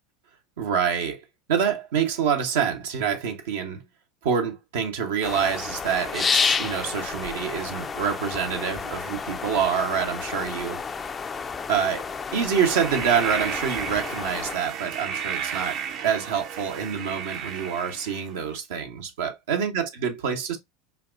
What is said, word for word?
Right. Now that makes a lot of sense. You know, I think the important thing to realize is that it's, you know, social media isn't representative of who people are, right? I'm sure you uh easier said than done, right? I'm sure you recognize that, but I'm sure it's not as helpful in the moment when you are seeing those things. But I think that's a good place to